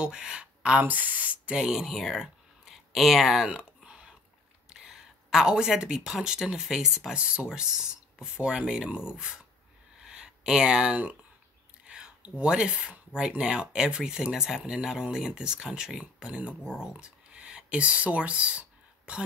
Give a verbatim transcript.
I'm staying here. And I always had to be punched in the face by Source before I made a move. And what if right now everything that's happening not only in this country but in the world is Source